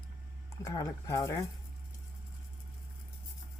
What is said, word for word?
garlic powder,